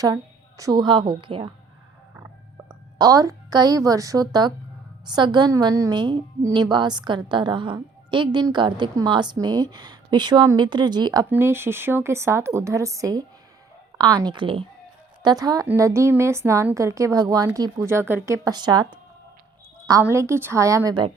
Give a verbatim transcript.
क्षण चूहा हो गया और कई वर्षों तक सघन वन में निवास करता रहा। एक दिन कार्तिक मास में विश्वामित्र जी अपने शिष्यों के साथ उधर से आ निकले तथा नदी में स्नान करके भगवान की पूजा करके पश्चात आंवले की छाया में बैठे।